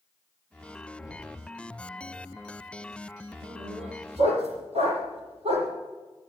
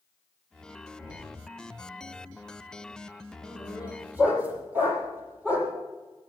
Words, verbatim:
(no speech)